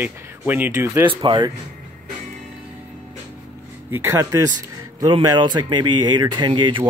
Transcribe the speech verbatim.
when you do this part, you cut this little metal, it's like maybe eight or ten gauge wire.